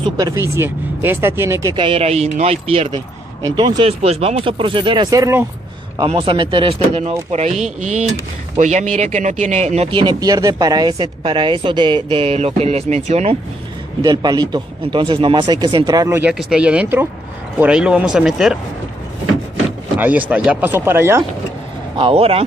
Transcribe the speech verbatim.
superficie. Esta tiene que caer ahí, no hay pierde. Entonces pues vamos a proceder a hacerlo. Vamos a meter este de nuevo por ahí y pues ya mire que no tiene no tiene pierde para ese para eso de, de lo que les menciono del palito. Entonces nomás hay que centrarlo ya que esté ahí adentro. Por ahí lo vamos a meter. Ahí está, ya pasó para allá. Ahora